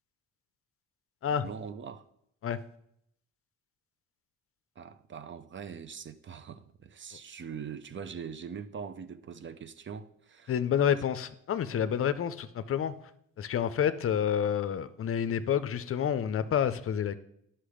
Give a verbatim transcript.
Ah, Blanc ou noir. ouais. Ah, bah, en vrai, je sais pas. Je, tu vois, j'ai, j'ai même pas envie de poser la question. C'est une bonne Je- réponse. Non, mais c'est la bonne réponse, tout simplement. Parce qu'en fait, euh, on est à une époque, justement, où on n'a pas à se poser la question.